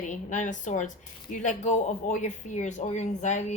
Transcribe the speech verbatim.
Nine of Swords. You let go of all your fears, all your anxiety.